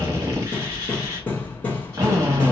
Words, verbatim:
(no speech)